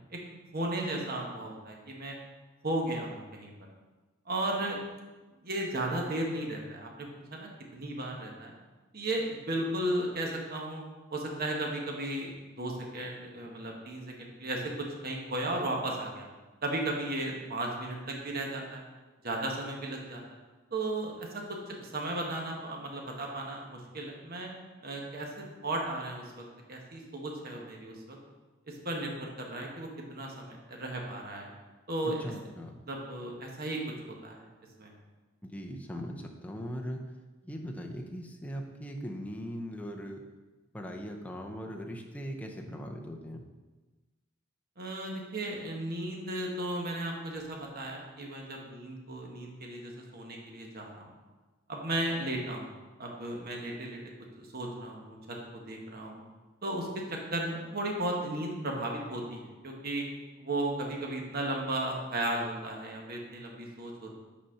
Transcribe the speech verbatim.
एक खोने जैसा अनुभव होता है कि मैं खो गया हूँ कहीं पर। और ये ज़्यादा देर नहीं रहता है, आपने पूछा ना कितनी बार रहता है, ये बिल्कुल कह सकता हूँ, हो सकता है कभी-कभी दो सेकंड अ, मतलब तीन सेकंड के लिए ऐसे कुछ कहीं खोया और वापस आ गया। कभी-कभी ये पाँच मिनट तक भी रह जाता है, ज़्यादा समय भी लग जाता है। तो ऐसा कुछ समय बताना प मतलब बता पाना मुश्किल है। मैं अ, कैसे थॉट आ रहे हैं उस वक़्त, कैसी सोच है मेरी उस वक़्त, इस पर निर्भर कर रहा है कि वो कितना समय रह पा रहा है। तो अच्छा, इस अच्छा। मतलब ऐसा ही कुछ होता है इसमें। जी, समझ सकता हूँ और ये बताइए कि इससे आपकी एक नींद और पढ़ाई या काम और रिश्ते कैसे प्रभावित होते हैं? अ, देखिए नींद तो मैंने आपको जैसा बताया कि मैं जब नींद को नींद के लिए जैसे सोने के लिए जा रहा हूँ, अब मैं लेटा हूँ, अब मैं लेटे-लेटे कुछ सोच रहा हूँ, छत को देख रहा हूँ, तो उसके चक्कर में थोड़ी बहुत नींद प्रभावित होती है क्योंकि वो कभी-कभी इतना लंबा ख़्याल होता है या फिर इतनी लंबी सोच होती है